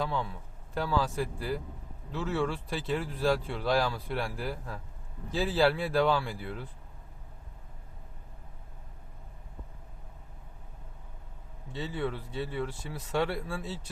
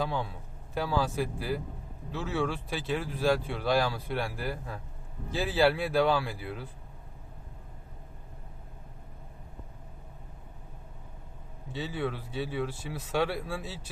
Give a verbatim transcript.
Tamam mı? Temas etti. Duruyoruz. Tekeri düzeltiyoruz. Ayağımız frende. Heh. Geri gelmeye devam ediyoruz. Geliyoruz, geliyoruz. Şimdi sarının ilk